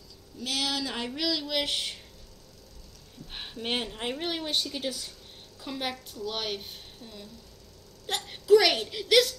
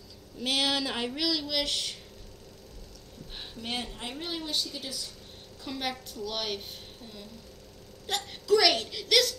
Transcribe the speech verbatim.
Man, I really wish, man, I really wish he could just come back to life. Uh, great! This